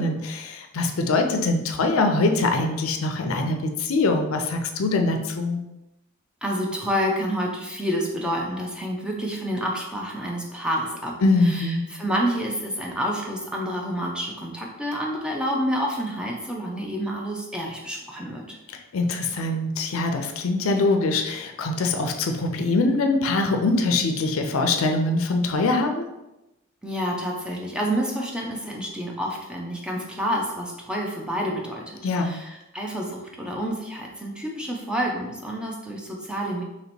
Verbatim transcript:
Was bedeutet denn Treue heute eigentlich noch in einer Beziehung? Was sagst du denn dazu? Also Treue kann heute vieles bedeuten. Das hängt wirklich von den Absprachen eines Paares ab. Mhm. Für manche ist es ein Ausschluss anderer romantischer Kontakte, andere erlauben mehr Offenheit, solange eben alles ehrlich besprochen wird. Interessant. Ja, das klingt ja logisch. Kommt es oft zu Problemen, wenn Paare unterschiedliche Vorstellungen von Treue haben? Ja, tatsächlich. Also Missverständnisse entstehen oft, wenn nicht ganz klar ist, was Treue für beide bedeutet. Ja. Eifersucht oder Unsicherheit sind typische Folgen, besonders durch soziale Medien.